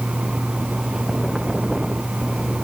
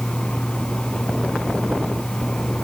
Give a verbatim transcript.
(no speech)